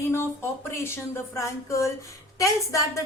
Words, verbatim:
of operation, the Frankel tells that the